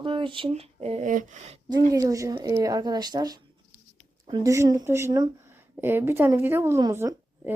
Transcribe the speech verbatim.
olduğu için e, dün gece hoca e, arkadaşlar düşündüm düşündüm e, bir tane video buldum uzun.